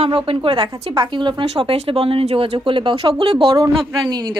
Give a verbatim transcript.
আমরা ওপেন করে দেখাচ্ছি, বাকিগুলো আপনারা শপে আসলে বন্ধনে যোগাযোগ করলে বা সবগুলো বড় ওড়না আপনারা নিয়ে নিতে